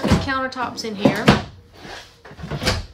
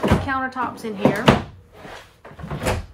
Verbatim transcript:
countertops in here.